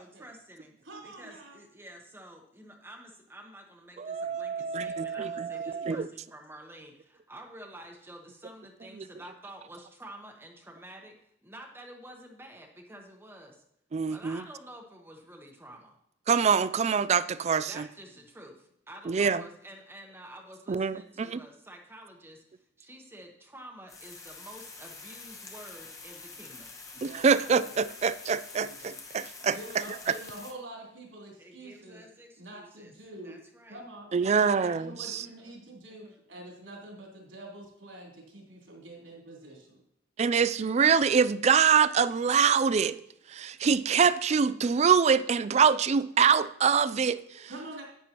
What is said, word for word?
trust in it. Because, yeah, so, you know, I'm, a, I'm not going to make this a blanket statement. I'm going to say this message from Marlene. I realized, Joe, that some of the things that I thought was trauma and traumatic, not that it wasn't bad, because it was. Mm-hmm. But I don't know if it was really trauma. Come on, come on, Doctor Carson. That's just the truth. I don't yeah. know. And, and uh, I was listening mm-hmm. to a psychologist. She said trauma is the most abused word in the kingdom. there's, there's a whole lot of people excuses not to do. That's right. Come on. Yes. Do what you need to do, and it's nothing but the devil's plan to keep you from getting in position. And it's really, if God allowed it, He kept you through it and brought you out of it.